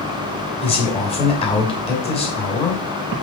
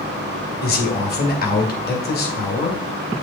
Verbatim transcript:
Is he often out at this hour?